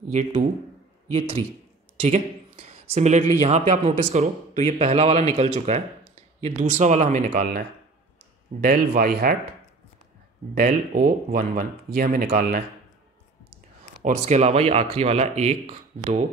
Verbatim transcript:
ये टू, ये थ्री, ठीक है। सिमिलरली यहाँ पे आप नोटिस करो तो ये पहला वाला निकल चुका है, ये दूसरा वाला हमें निकालना है, डेल वाई हैट डेल ओ वन वन, ये हमें निकालना है। और उसके अलावा ये आखिरी वाला एक, दो,